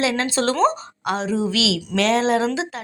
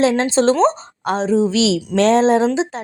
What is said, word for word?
என்னன்னு சொல்லுவோம்? அருவி. மேலேருந்து